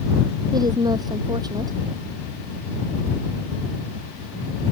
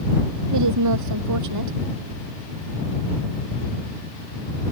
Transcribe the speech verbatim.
It is most unfortunate.